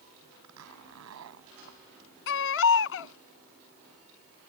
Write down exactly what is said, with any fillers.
(no speech)